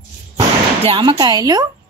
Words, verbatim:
జామకాయలు